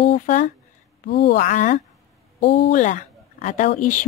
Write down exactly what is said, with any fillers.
ufa, bu'a, ula, atau ismu